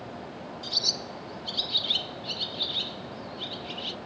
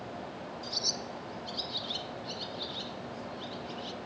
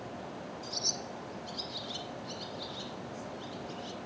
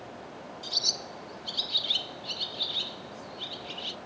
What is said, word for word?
(no speech)